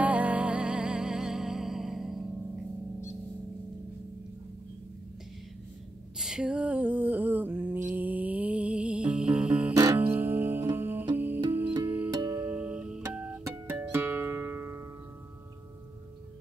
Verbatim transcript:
to me.